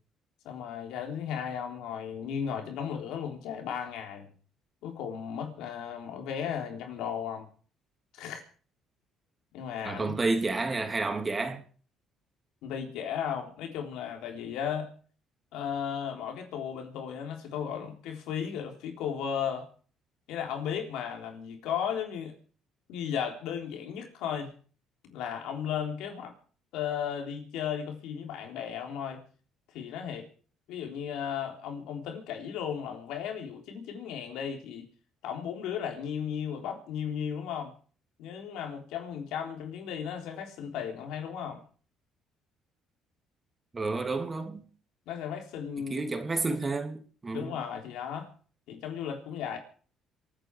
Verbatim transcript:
Xong rồi cho đến thứ Hai ông ngồi như ngồi trên đống lửa luôn, chơi ba ngày, cuối cùng mất uh, mỗi vé một trăm đô không. Nhưng mà à, công ty trả hay là ông trả? Công ty trả không, nói chung là tại vì á uh, mỗi cái tour bên tôi á, nó sẽ có gọi là cái phí gọi là phí cover, nghĩa là ông biết mà, làm gì có giống như bây giờ đơn giản nhất thôi là ông lên kế hoạch uh, đi chơi đi coi phim với bạn bè ông thôi, thì nó thiệt ví dụ như uh, ông ông tính kỹ luôn, lòng vé ví dụ chín mươi chín ngàn đi thì tổng bốn đứa là nhiêu nhiêu rồi bắp nhiêu nhiêu đúng không, nhưng mà một trăm phần trăm trong chuyến đi nó sẽ phát sinh tiền, ông thấy đúng không? Ừ, đúng đúng, nó sẽ phát sinh kiểu chẳng phát sinh thêm. Ừ. Đúng rồi, thì đó thì trong du lịch cũng vậy,